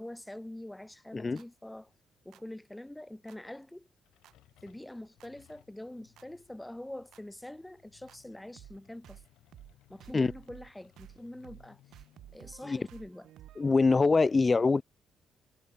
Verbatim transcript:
هو سوي وعايش حياة مهم. لطيفة وكل الكلام ده، انت نقلته في بيئة مختلفة في جو مختلف، فبقى هو في مثالنا الشخص اللي عايش في مكان طفل مطلوب مم. منه كل حاجة، مطلوب منه يبقى صاحي طول الوقت. وان هو يعود